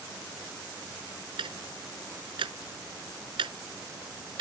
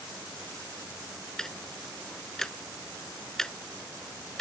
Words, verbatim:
(no speech)